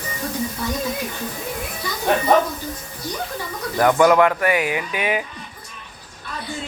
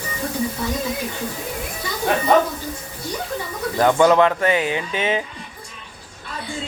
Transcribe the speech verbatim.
దెబ్బలు పడతాయి ఏంటి?